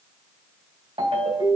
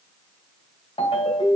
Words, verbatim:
(no speech)